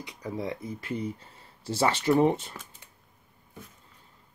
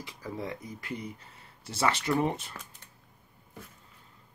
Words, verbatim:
and their E P Disastronaut.